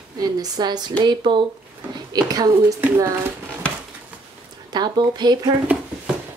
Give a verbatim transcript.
And the size label. It comes with the double paper.